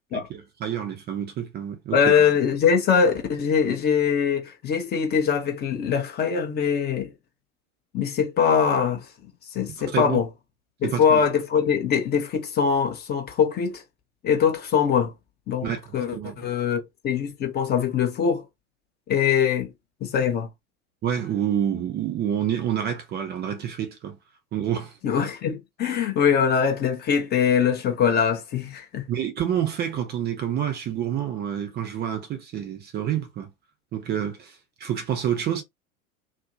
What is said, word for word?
Ah. Pierre Fryer, les fameux trucs là, ouais. OK. Heu, j'ai ça j'ai j'ai j'ai essayé déjà avec l l'air fryer, mais mais c'est pas c'est Pas c'est très pas bon. bon. Des C'est pas très bon. fois des fois des des des frites sont sont trop cuites et d'autres sont moins. Donc Ouais, c'est vrai. heu, c'est juste, je pense, avec le four et et ça ira. Ouais, ou ou on est on arrête quoi, on arrête les frites quoi, en gros. Ouais. Oui, on arrête les frites et le chocolat aussi. Mais comment on fait quand on est comme moi, je suis gourmand, heu, quand je vois un truc, c'est c'est horrible quoi. Donc heu, il faut que je pense à autre chose.